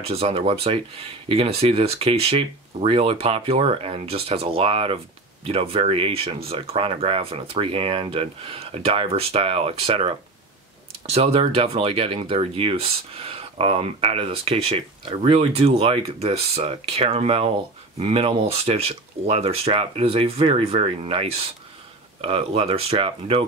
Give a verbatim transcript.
which is on their website, you're going to see this case shape really popular and just has a lot of, you know, variations, a chronograph and a three hand and a diver style, et cetera. So they're definitely getting their use um, out of this case shape. I really do like this uh, caramel minimal stitch leather strap. It is a very, very nice uh, leather strap. No